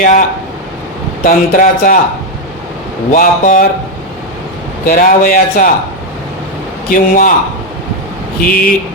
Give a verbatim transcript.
या तंत्राचा वापर करावयाचा किंवा ही